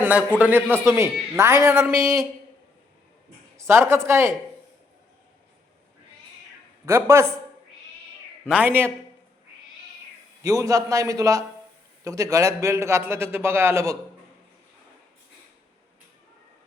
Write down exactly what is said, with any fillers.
ना कुठं नेत नसतो मी. नाही नेणार मी. सारखंच काय गप बस. नाही नेत. घेऊन जात नाही मी तुला. तो ते गळ्यात बेल्ट घातला तर ते बघा आलं बघ.